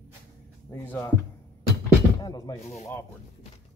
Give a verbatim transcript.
These uh, handles make it a little awkward.